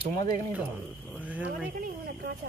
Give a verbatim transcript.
তোমাদের এখানেই তো হবে। আমাদের এখানেই মানে কাঁচা